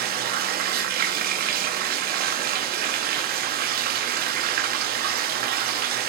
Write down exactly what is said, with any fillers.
(no speech)